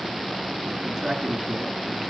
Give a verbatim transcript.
Contracting